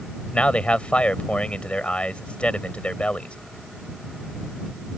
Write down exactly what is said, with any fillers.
Now they have fire pouring into their eyes instead of into their bellies.